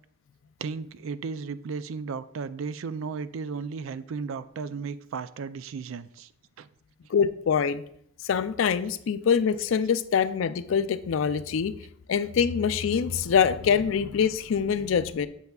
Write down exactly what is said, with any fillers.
think it is replacing doctor. They should know it is only helping doctors make faster decisions. Good point. Sometimes people misunderstand medical technology and think machines ra- can replace human judgment.